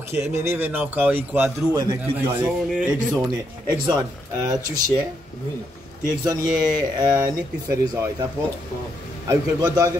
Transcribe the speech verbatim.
Ok, men even nou ka yi kwadro e vek yu Exone. Exone, tu share? Ti Exone je ne pi feruzaj, ta po? A ju ke god dage